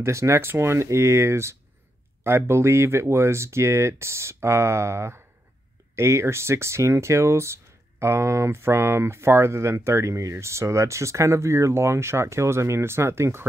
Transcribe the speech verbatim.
This next one is, I believe it was get uh, eight or sixteen kills um, from farther than thirty meters. So that's just kind of your long shot kills. I mean, it's nothing crazy.